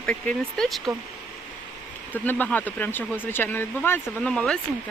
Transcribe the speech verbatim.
Таке містечко. Тут небагато прям чого, звичайно, відбувається, воно малесеньке.